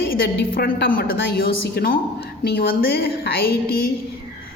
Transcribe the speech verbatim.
இதை டிஃப்ரெண்ட்டாக மட்டும்தான் யோசிக்கணும். நீங்கள் வந்து ஐடி